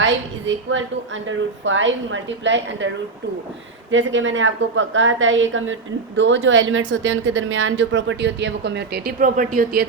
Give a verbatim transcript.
Five is equal to under root five multiply under root two. जैसे कि मैंने आपको कहा था, ये कम्यूट दो जो एलिमेंट्स होते हैं उनके दरमियान जो प्रॉपर्टी होती है वो कम्यूटेटिव प्रॉपर्टी होती है।